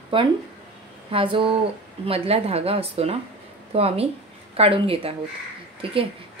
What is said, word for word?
पण हा जो मधला धागा असतो ना तो आम्ही काढून घेत आहोत. ठीक आहे.